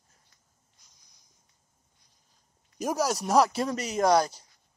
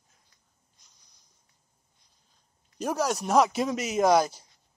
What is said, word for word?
You guys not giving me, uh,